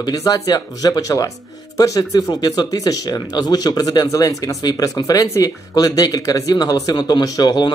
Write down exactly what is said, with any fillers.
Мобілізація вже почалась. Вперше цифру п'ятсот тисяч озвучив президент Зеленський на своїй прес-конференції, коли декілька разів наголосив на тому, що головна